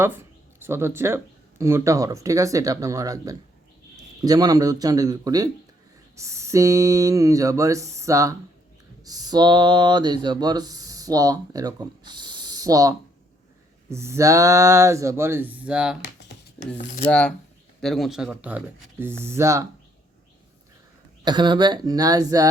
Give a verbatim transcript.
হরফ, সদ হচ্ছে মোটা হরফ, ঠিক আছে, এটা আপনি মনে রাখবেন। যেমন আমরা উচ্চারণটা করি সিন জবর সা, সদ জবর স, এরকম স, জা জবর জা, জা, এরকম উচ্চারণ করতে হবে, জা। এখানে হবে নাজা